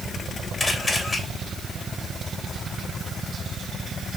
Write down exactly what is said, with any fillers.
(no speech)